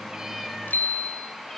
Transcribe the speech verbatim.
(no speech)